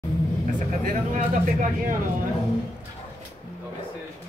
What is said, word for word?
Essa cadeira não é a da pegadinha não, né? Talvez seja.